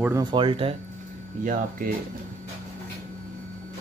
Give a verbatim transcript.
board में fault है या आपके